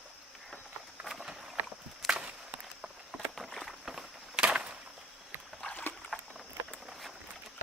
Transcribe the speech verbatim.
(no speech)